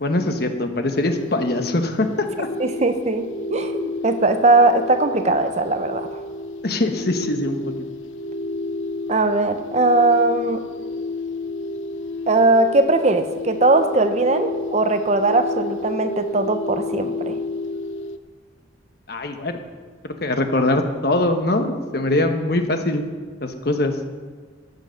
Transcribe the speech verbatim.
Bueno, eso es cierto, parecerías payaso. Sí, sí, sí. Está, está, está complicada esa, la verdad. Sí, sí, sí, un poquito. A ver. am, ah, ¿qué prefieres? ¿Que todos te olviden o recordar absolutamente todo por siempre? Ay, bueno, creo que recordar todo, ¿no? Se me haría muy fácil las cosas.